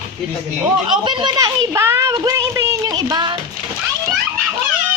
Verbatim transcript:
Oh, open mo na ang iba. Wag mo nang hintayin yung iba.